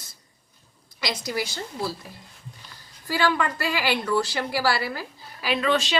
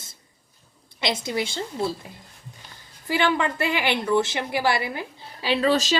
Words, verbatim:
Estimation बोलते हैं। फिर हम पढ़ते हैं एंड्रोशियम के बारे में। एंड्रोशियम